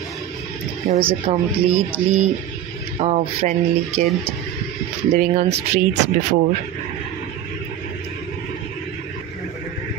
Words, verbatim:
He was a completely uh, friendly kid living on streets before.